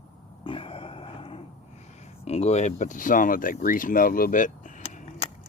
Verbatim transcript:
I'm gonna go ahead and put this on, let that grease melt a little bit.